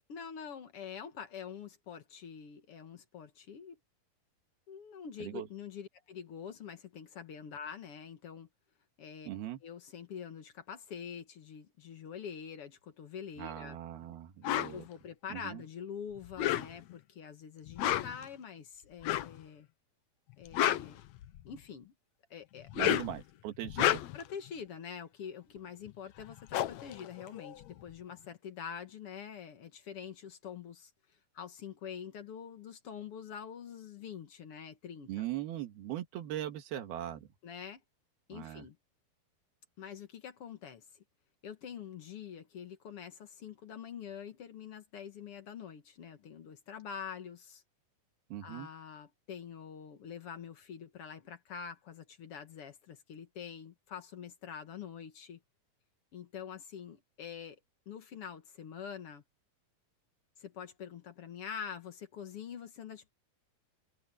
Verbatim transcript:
Não, não, é um pa é um esporte é um esporte, não digo Perigoso. não diria perigoso, mas você tem que saber andar, né, então, eh, Uhum. eu sempre ando de capacete, de de joelheira, de cotoveleira, Ah, eu vou garoto. preparada, Uhum. de luva, né, porque às vezes a gente cai, mas, eh eh, enfim, eh eh Nada demais, protegido. protegida, né, o que o que mais importa é você estar protegida realmente, depois de uma certa idade, né, é diferente os tombos aos cinquenta do dos tombos aos vinte, né, trinta. Hum, muito bem observado. Né, É. enfim. Mas o que que acontece? Eu tenho um dia que ele começa às cinco da manhã e termina às dez e meia da noite, né, eu tenho dois trabalhos, Uhum. ah, tenho levar meu filho pra lá e pra cá com as atividades extras que ele tem, faço mestrado à noite. Então assim, eh, no final de semana você pode perguntar pra mim: "Ah, você cozinha e você anda de"